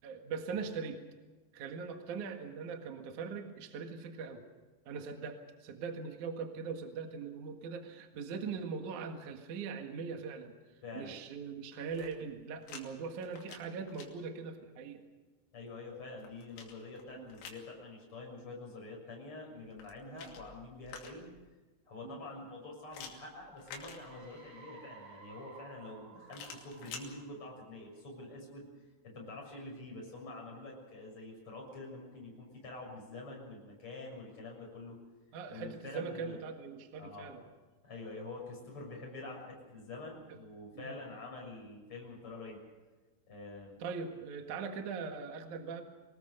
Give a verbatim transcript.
بس انا اشتريت، خلينا نقتنع ان انا كمتفرج اشتريت الفكره قوي. انا صدقت صدقت ان في كوكب كده، وصدقت ان الامور كده، بالذات ان الموضوع عن خلفيه علميه فعلا، فعلا. مش مش خيال علمي، لا الموضوع فعلا في حاجات موجوده كده في الحقيقه. ايوه ايوه فعلا، دي نظريه بتاعت النسبيه بتاعت اينشتاين وشويه نظريات تانيه مجمعينها وعاملين بيها فيلم. هو طبعا الموضوع صعب يتحقق، بس هم على نظريات علميه فعلا. يعني هو فعلا لو دخلت الثقب الاسود بتعرف تلاقي الثقب الاسود انت ما بتعرفش ايه اللي فيه، بس هم عملوا لك زي افتراض كده ان ممكن يكون في تلاعب بالزمن والمكان والكلام ده كله. اه حته الزمن كانت وفعلا بتاعت اينشتاين فعلا. اه ايوه ايوه، هو كريستوفر بيحب يلعب في حته الزمن، وفعلا عمل فيلم بطريقه رهيبه. آه، طيب تعالى كده اخدك بقى